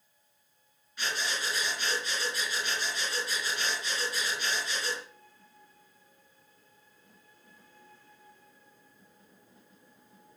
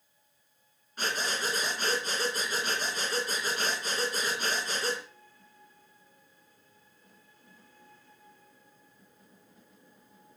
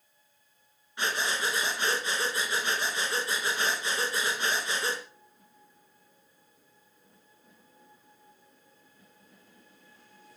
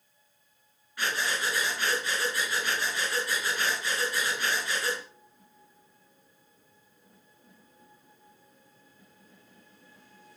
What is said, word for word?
(no speech)